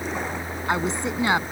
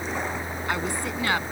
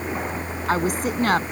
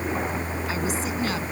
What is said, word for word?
I was sitting up